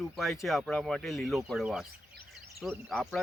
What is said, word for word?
ઉપાય છે આપણા માટે લીલો પડવાશ. તો આપણા